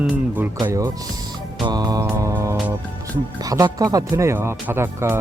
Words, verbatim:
뭘까요? 어, 무슨 바닷가 같으네요. 바닷가.